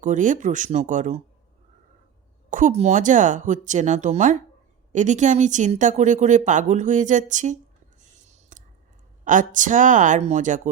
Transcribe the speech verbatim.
করে প্রশ্ন করো। খুব মজা হচ্ছে না তোমার? এদিকে আমি চিন্তা করে করে পাগল হয়ে যাচ্ছি। আচ্ছা, আর মজা